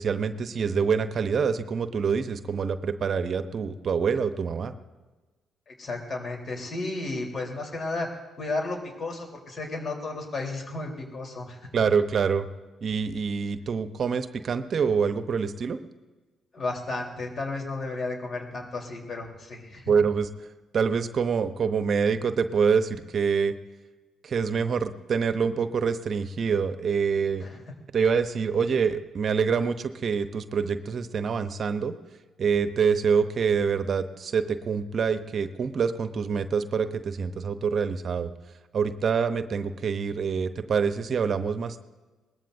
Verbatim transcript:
especialmente si es de buena calidad, así como tú lo dices, como la prepararía tu, tu abuela o tu mamá. Exactamente, sí, y pues más que nada cuidar lo picoso, porque sé que no todos los países comen picoso. Claro, claro. ¿Y, y tú comes picante o algo por el estilo? Bastante, tal vez no debería de comer tanto así, pero sí. Bueno, pues tal vez como, como médico te puedo decir que, que es mejor tenerlo un poco restringido. Eh, te iba a decir, oye, me alegra mucho que tus proyectos estén avanzando. Eh, te deseo que de verdad se te cumpla y que cumplas con tus metas para que te sientas autorrealizado. Ahorita me tengo que ir. Eh, ¿te parece si hablamos más